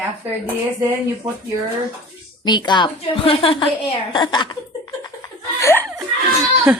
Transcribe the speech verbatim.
After this, then you put your makeup. Put your hand in the air.